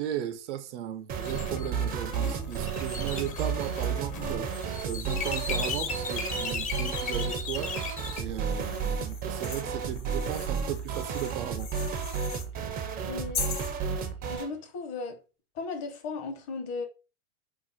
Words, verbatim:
Et ça, c'est un vrai problème aujourd'hui. Ce que je n'avais pas, moi, par exemple, euh, vingt ans auparavant, parce que je suis plus âgé que toi. Et euh, c'est vrai que c'était, je pense, un peu plus facile auparavant. Je me trouve euh, pas mal de fois en train de